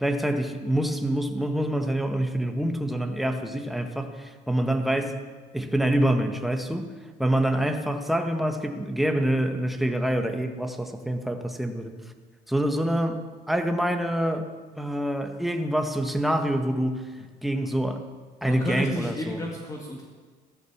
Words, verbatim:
Gleichzeitig muss es muss muss muss man's ja auch nicht für den Ruhm tun, sondern eher für sich einfach, weil man dann weiß: „Ich bin ein Übermensch“, weißt du? Weil man dann einfach sagen wir mal, es gibt gäbe 'ne 'ne Schlägerei oder irgendwas, was auf jeden Fall passieren würde. So so 'ne allgemeine, äh irgendwas, so 'n Szenario, wo du gegen so eine Aber könnte Gang ich oder dich eben so ganz kurz